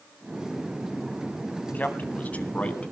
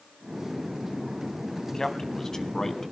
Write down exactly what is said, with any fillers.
The captain was too bright.